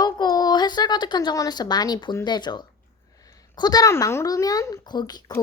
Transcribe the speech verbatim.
그리고 햇살 가득한 정원에서 많이 본대죠. 커다란 망루면 거기 거